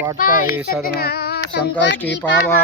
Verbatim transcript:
वाटपाये सदना Sankashti Pawa